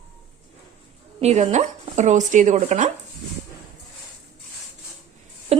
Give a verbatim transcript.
ഇതൊന്ന് റോസ്റ്റ് ചെയ്ത് കൊടുക്കണം.